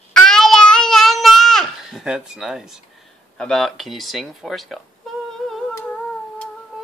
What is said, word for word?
I don't know. That's nice. How about, can you sing for us? Go.